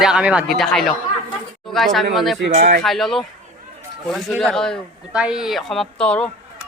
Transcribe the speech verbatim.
দেখ আমি ভাতকেইটা খাই লওঁ তো গাইছ আমি মানে খাই ললো গোটাই সমাপ্ত আৰু